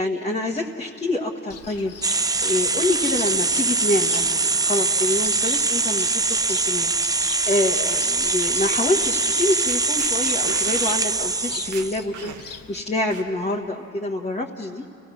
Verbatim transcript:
يعني أنا عايزاك تحكي لي أكتر طيب، آآ قُل لي كده لمّا بتيجي تنام مثلًا، خلاص اليوم خلص أنت المفروض تدخل تنام، آآ ب ما حاولتش تسيب التليفون شوية أو تبعده عنك أو تقفل اللاب وتقول مش لاعب النهارده أو كده، ما جرّبتش دي؟